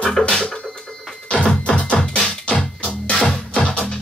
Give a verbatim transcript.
(no speech)